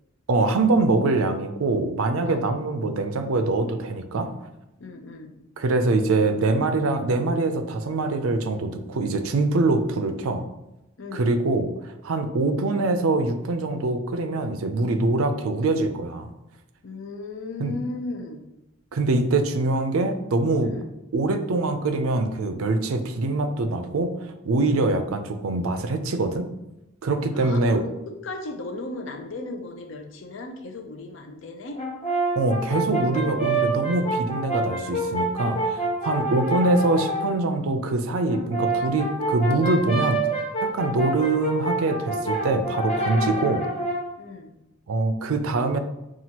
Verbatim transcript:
어, 한 번 먹을 양이고, 만약에 남으면 뭐 냉장고에 넣어도 되니까. 음, 음. 그래서 이제 네 마리랑, 네 마리에서 다섯 마리를 정도 넣고, 이제 중불로 불을 켜. 음. 그리고 한 오 분에서 육 분 정도 끓이면 이제 물이 노랗게 우려질 거야. 근- 음. 근데 이때 중요한 게 너무 음. 오랫동안 끓이면 그 멸치의 비린맛도 나고, 오히려 약간 조금 맛을 해치거든? 그렇기 아, 때문에 그럼 끝까지 넣어놓으면 안 되는 거네, 멸치는? 계속 우리면 안 되네? 어, 계속 우리면 오히려 너무 비린내가 날 수 있으니까 한 오 분에서 십 분 정도 그 사이, 그러니까 불이 그 물을 보면 약간 노름하게 됐을 때 바로 건지고 음. 어, 그 다음에